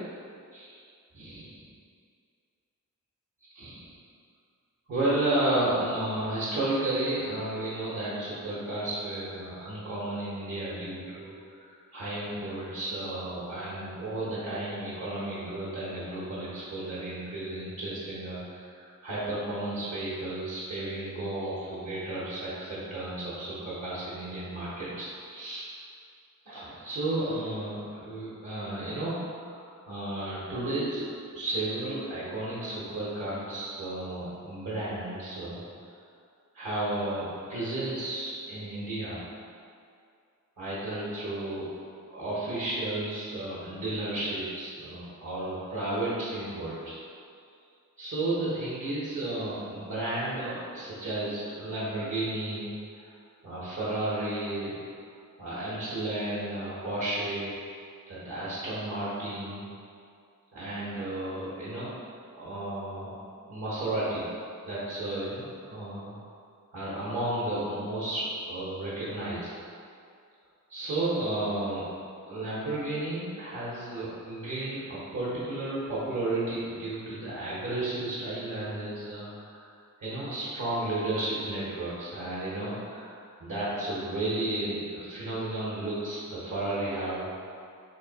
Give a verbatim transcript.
Well, uh, uh, historically, uh, we know that supercars were uh, uncommon in India due to high imports uh, and over the time economic growth and the global exposure increased interest in the high performance vehicles, paving go of greater acceptance of supercars in Indian markets. So, uh, w- uh, you know, uh, today's several iconic supercars uh, brands uh, have a presence in India either through officials, uh, dealerships, uh, or a private imports. So the thing is, uh, brand uh, such as Lamborghini, uh, Ferrari, uh, Amstel, uh, Porsche, that Aston Martin, and uh, you know uh, Maserati. That's uh, you know uh, are among the most uh, recognized. So uh, Lamborghini has uh, gained a particular popularity due to the aggressive style and its uh, you know strong leadership networks, and you know that's really a phenomenon looks the Ferrari have.